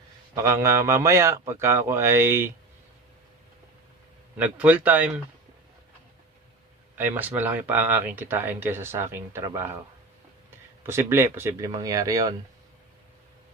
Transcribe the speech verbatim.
Baka nga mamaya, pagka ako ay nag full time, ay mas malaki pa ang aking kitain kaysa sa aking trabaho. Posible, posible mangyari yon.